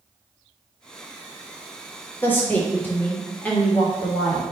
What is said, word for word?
Thus spake he to me, and we walked a while.